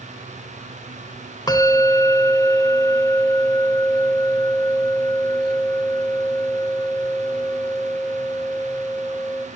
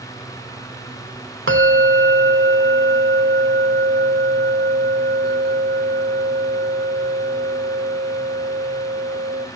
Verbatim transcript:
(no speech)